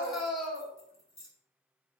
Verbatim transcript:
(no speech)